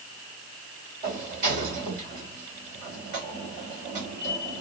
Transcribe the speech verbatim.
(no speech)